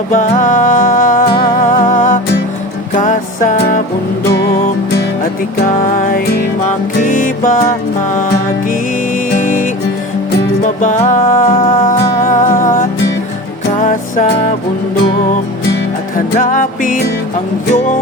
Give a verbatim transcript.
ba ka sa mundo at ika'y makibahagi? Bumaba ka sa mundo at hanapin ang iyong